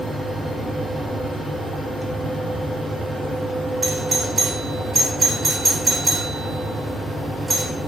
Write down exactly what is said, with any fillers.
(no speech)